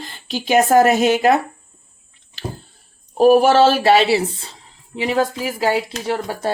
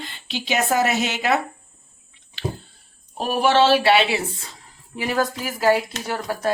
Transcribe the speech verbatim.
कि कैसा रहेगा overall guidance. Universe please guide कीजिए और बता